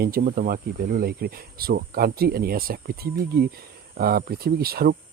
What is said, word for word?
इंजम Tamaki value लाइक्री सो country अनि ऐसे पृथ्वी की पृथ्वी की सरुक